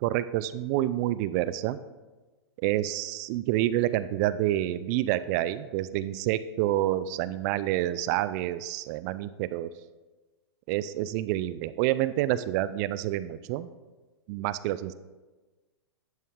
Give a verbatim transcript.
Correcto, es muy, muy diversa. Es increíble la cantidad de vida que hay, desde insectos, animales, aves, eh, mamíferos. Es, es increíble. Obviamente en la ciudad ya no se ve mucho, más que los insectos.